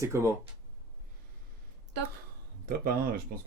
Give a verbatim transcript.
C'est comment ? Top. Top, hein, je pense